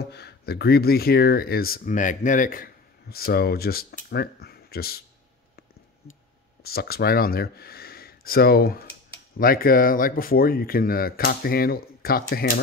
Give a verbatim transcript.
The greebly here is magnetic, so just, just sucks right on there. So like uh, like before, you can uh, cock the handle, cock the hammer.